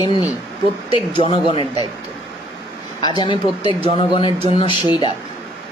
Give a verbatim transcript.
তেমনি প্রত্যেক জনগণের দায়িত্ব। আজ আমি প্রত্যেক জনগণের জন্য সেই ডাক